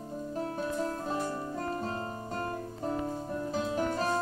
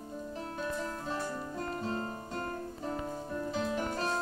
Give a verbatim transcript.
(no speech)